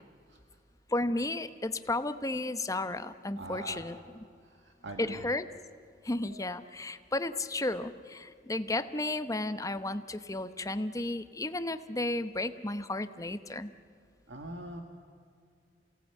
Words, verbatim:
For me, it's probably Zara, unfortunately. It Agree. hurts, yeah, but it's true. They get me when I want to feel trendy, even if they break my heart later. Ah,